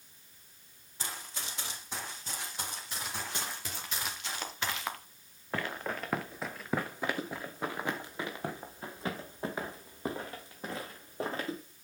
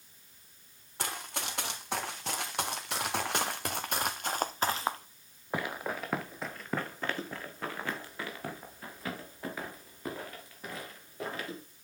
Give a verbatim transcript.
(no speech)